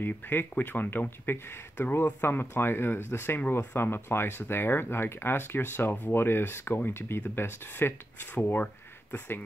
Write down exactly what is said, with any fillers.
you pick, which one don't you pick. The rule of thumb apply uh, the same rule of thumb applies there. Like, ask yourself what is going to be the best fit for the thing